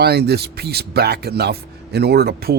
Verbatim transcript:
find this piece back enough in order to pull